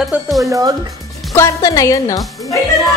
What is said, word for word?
Natutulog. Kwarto na yun, no?